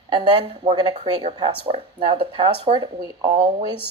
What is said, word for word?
And then we're going to create your password. Now the password, we always